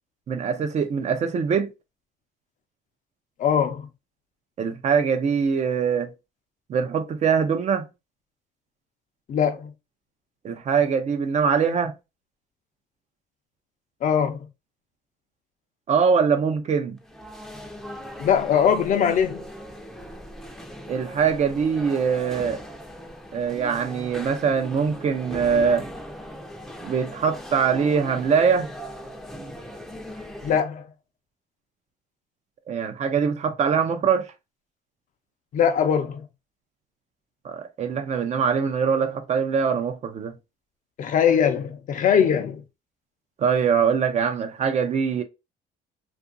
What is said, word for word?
من اساس من اساس البيت. اه. الحاجة دي آه، بنحط فيها هدومنا. لا. الحاجة دي بننام عليها. اه. اه ولا ممكن. لا، اه بننام عليها. الحاجة دي آه، آه، يعني مثلا ممكن آه، بيتحط عليها ملاية. لا. يعني الحاجة دي بيتحط عليها مفرش. لا برضه. ايه اللي احنا بننام عليه من غير ولا يتحط عليه ملاية ولا مفرش ده؟ تخيل تخيل. طيب اقول لك يا عم الحاجة دي